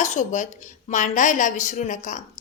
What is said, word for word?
सोबत मांडायला विसरू नका.